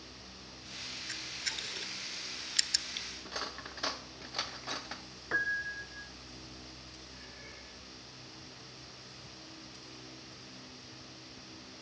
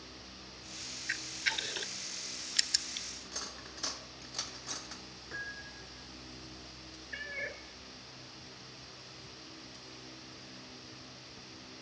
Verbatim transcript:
(no speech)